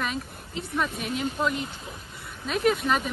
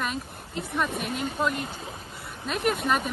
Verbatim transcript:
i wzmacnianiem policzków. Najpierw na tym